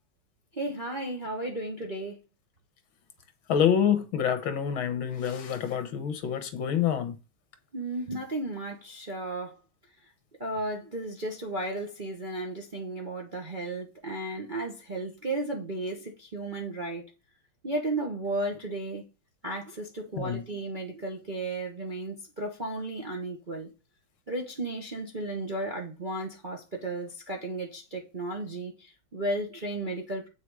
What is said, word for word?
Hey, hi, how are you doing today? Hello, good afternoon. I'm doing well. What about you? So, what's going on? Mm, nothing much. Uh, uh, this is just a viral season. I'm just thinking about the health, and as healthcare is a basic human right, yet in the world today, access to Hmm. quality medical care remains profoundly unequal. Rich nations will enjoy advanced hospitals, cutting edge technology, well trained medical